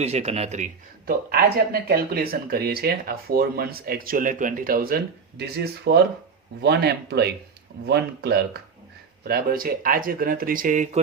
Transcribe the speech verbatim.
છે ગણતરી. તો આજે આપણે કેલ્ક્યુલેશન કરીએ છીએ આ four months actual twenty thousand. This is four one employ one clerk, બરાબર છે. આ જે ગણતરી છે એ